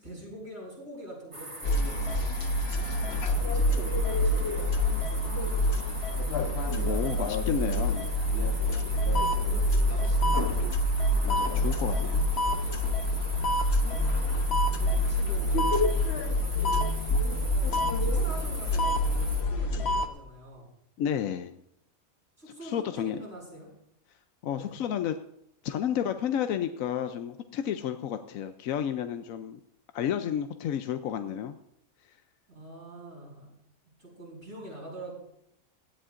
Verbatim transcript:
돼지고기랑 소고기 같은 거. 오, 맛있겠네요. 맞아, 좋을 것 같네요. 네. 숙소도 정해. 어, 숙소는 근데 자는 데가 편해야 되니까 좀 호텔이 좋을 것 같아요. 기왕이면은 좀 알려진 호텔이 좋을 것 같네요. 아, 조금 비용이 나가더라